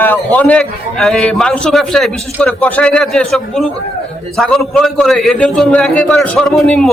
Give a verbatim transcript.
অনেক মাংস ব্যবসায়ী বিশেষ করে কসাইরা যেসব গরু ছাগল ক্রয় করে এদের জন্য একেবারে সর্বনিম্ন